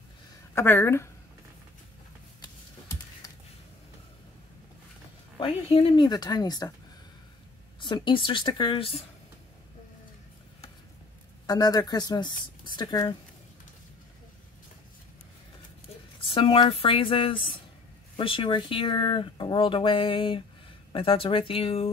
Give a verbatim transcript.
A bird. Why are you handing me the tiny stuff? Some Easter stickers. Another Christmas sticker. Some more phrases. Wish you were here. A world away. My thoughts are with you.